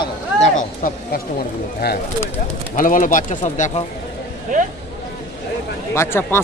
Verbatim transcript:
দেখাও সব কাস্টমারগুলো। হ্যাঁ ভালো ভালো বাচ্চা সব দেখাও। বাচ্চা পাঁচ